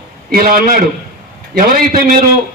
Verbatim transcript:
ఇలా అన్నాడు, ఎవరైతే మీరు